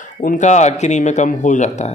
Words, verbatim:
उनका आखिरी में कम हो जाता है।